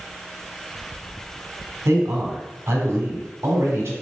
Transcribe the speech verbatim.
They are, I believe, already